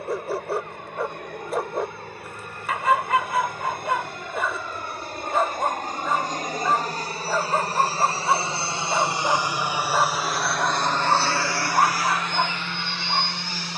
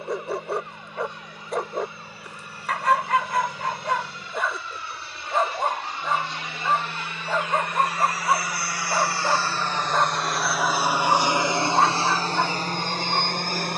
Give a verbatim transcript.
(no speech)